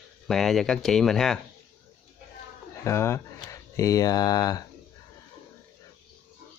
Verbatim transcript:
mẹ và các chị mình ha. Đó thì à,